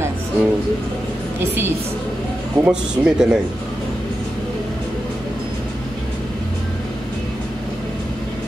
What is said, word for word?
Esisi. Kuma susumeta naye.